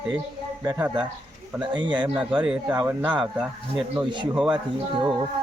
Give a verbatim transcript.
તે બેઠા હતા પણ અહીંયા એમના ઘરે ટાવર ના આવતા નેટનો ઇસ્યુ હોવાથી તેઓ